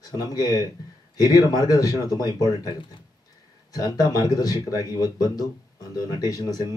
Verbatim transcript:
So ನಮಗೆ ಹಿರಿಯರ ಮಾರ್ಗದರ್ಶನ ತುಂಬ ಇಂಪಾರ್ಟೆಂಟ್ ಆಗುತ್ತೆ. ಸೊ ಅಂಥ ಮಾರ್ಗದರ್ಶಕರಾಗಿ ಇವತ್ತು ಬಂದು ಒಂದು ನಟೇಶನ ಸಿನಿಮಾ